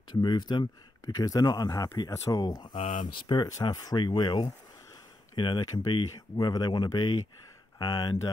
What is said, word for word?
to move them, because they're not unhappy at all. Um, spirits have free will, you know, they can be wherever they want to be, and uh,